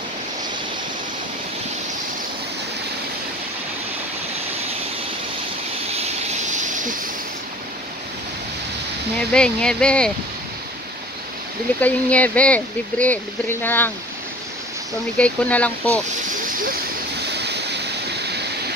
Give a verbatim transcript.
Niebe, niebe. Bili kayong niebe. Libre, libre na lang. Pamigay ko na lang po.